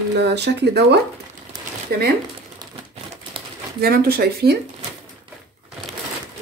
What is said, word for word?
الشكل دوت. تمام زي ما انتوا شايفين.